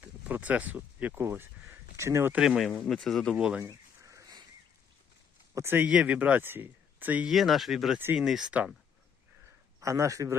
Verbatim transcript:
процесу якогось, чи не отримуємо ми це задоволення. Оце і є вібрації, це і є наш вібраційний стан. А наш вібраційний